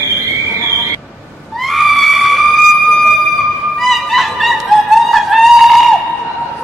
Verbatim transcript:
(no speech)